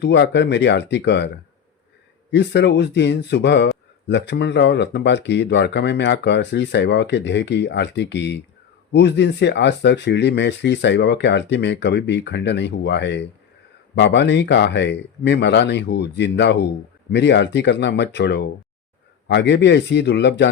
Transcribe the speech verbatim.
तू आकर मेरी आरती कर। इस तरह उस दिन सुबह लक्ष्मण राव रत्नपाल की द्वारका में आकर श्री साईं बाबा के देह की आरती की। उस दिन से आज तक शिरडी में श्री साईं बाबा की आरती में कभी भी खंड नहीं हुआ है। बाबा ने ही कहा है, मैं मरा नहीं हूँ, जिंदा हूँ, मेरी आरती करना मत छोड़ो। आगे भी ऐसी दुर्लभ